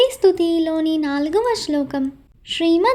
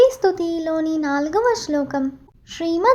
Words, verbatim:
స్తుతిలోని నాలుగవ శ్లోకం. శ్రీమద్